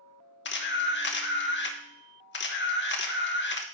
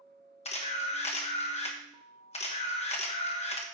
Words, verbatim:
(no speech)